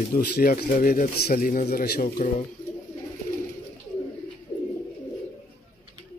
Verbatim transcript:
दूसरी आँख का भी तसली ना जरा शो करवाओ।